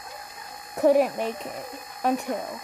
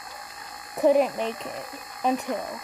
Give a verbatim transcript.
couldn't make it until